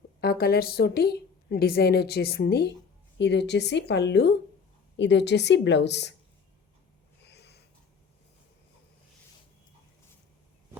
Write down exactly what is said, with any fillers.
ఆ కలర్స్ తోటి డిజైన్ వచ్చేసింది. ఇది వచ్చేసి పళ్ళు, ఇది వచ్చేసి బ్లౌజ్.